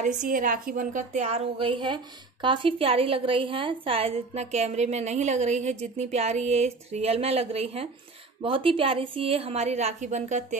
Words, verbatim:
प्यारी सी राखी बनकर तैयार हो गई है। काफ़ी प्यारी लग रही है, शायद इतना कैमरे में नहीं लग रही है जितनी प्यारी ये रियल में लग रही है। बहुत ही प्यारी सी ये हमारी राखी बनकर